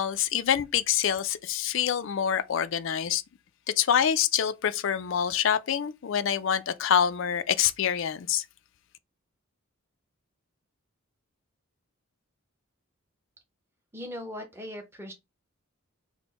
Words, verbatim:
Even big sales feel more organized. That's why I still prefer mall shopping when I want a calmer experience. You know what I appreciate?